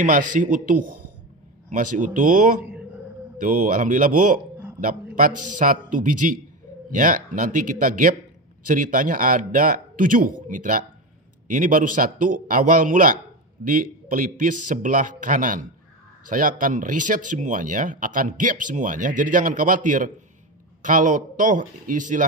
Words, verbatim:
Masih utuh, masih utuh. Tuh, alhamdulillah Bu, dapat satu biji. Ya, nanti kita gap, ceritanya ada tujuh mitra. Ini baru satu awal mula di pelipis sebelah kanan. Saya akan riset semuanya, akan gap semuanya. Jadi jangan khawatir. Kalau toh istilah